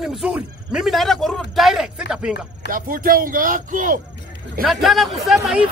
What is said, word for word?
Ni mzuri. Mimi naenda kwa Ruto direct, sitapinga. Tafuta unga wako. Nataka kusema hivi.